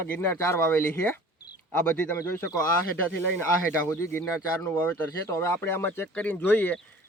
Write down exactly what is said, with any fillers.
ગિરનાર ચાર વાવેલી છે આ બધી તમે જોઈ શકો આ હેઠાથી લઈને આ હેઠા સુધી ગિરનાર ચારનું વાવેતર છે। તો હવે આપણે આમાં ચેક કરીને જોઈએ